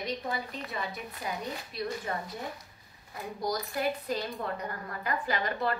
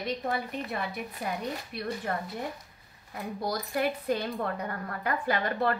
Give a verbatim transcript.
Heavy quality georgette sari, pure georgette, and both side same border అన్నమాట. Flower border